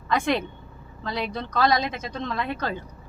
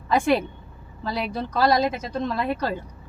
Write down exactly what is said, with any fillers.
असेल. मला एक दोन कॉल आले त्याच्यातून मला हे कळलं.